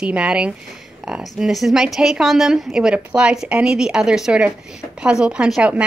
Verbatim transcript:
dematting. Uh, and this is my take on them. It would apply to any of the other sort of puzzle punch-out mats